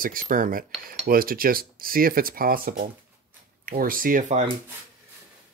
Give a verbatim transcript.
experiment was to just see if it's possible, or see if I'm